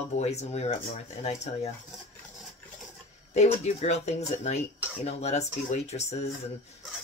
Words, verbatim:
boys when we were up north, and I tell you, they would do girl things at night, you know, let us be waitresses and